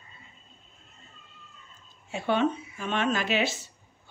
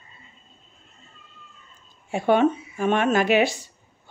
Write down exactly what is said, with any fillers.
এখন আমার নাগেটস